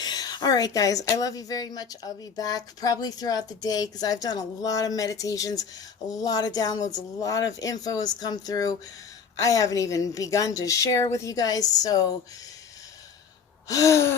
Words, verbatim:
All right, guys, I love you very much. I'll be back probably throughout the day because I've done a lot of meditations, a lot of downloads, a lot of info has come through. I haven't even begun to share with you guys, so